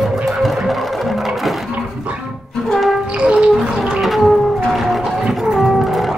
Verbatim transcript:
(no speech)